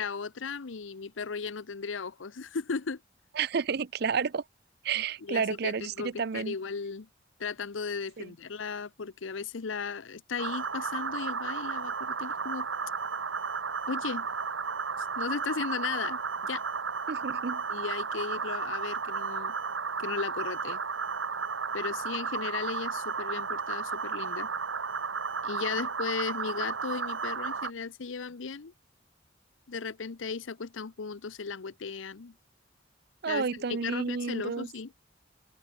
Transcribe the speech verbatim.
a otra, mi, mi perro ya no tendría ojos. Claro, Y claro, así que claro. Es que tengo yo que estar también. igual tratando de Sí. defenderla porque a veces la está ahí pasando y él va y la va a corretear. Es como, oye, no te está haciendo nada, ya. Y hay que irlo a ver que no, que no la corretee. Pero sí, en general ella es súper bien portada, súper linda. Y ya después mi gato y mi perro en general se llevan bien. De repente ahí se acuestan juntos, se languetean. A Ay, veces mi tan perro es bien celoso, lindos. sí.